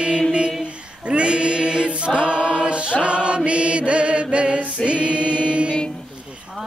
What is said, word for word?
לצפות שמי דבסים